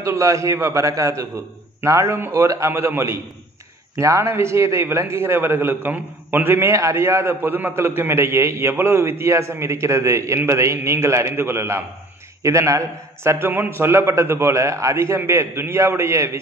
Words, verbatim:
வரஹ்மத்துல்லாஹி வ பரகாத்துஹு. நாளும் ஓர் அமுதமொழி. ஞான விஷயத்தை விளங்குகிறவர்களுக்கும் ஒன்றுமே அறியாத பொதுமக்களுக்கும் இடையே எவ்வளவு வித்தியாசம் இருக்கிறது என்பதை நீங்கள் அறிந்து கொள்ளலாம். இதனால் சற்று முன் சொல்லப்பட்டது போல அதிகம் பேர் துனியாவுடைய